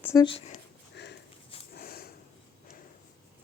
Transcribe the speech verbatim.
Dur.